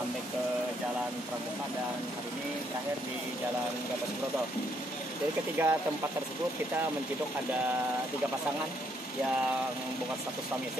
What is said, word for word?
sampai ke Jalan Pramuka dan hari ini terakhir di Jalan Gatot Broto. Dari ketiga tempat tersebut kita menciduk ada tiga pasangan yang bukan status suami istri.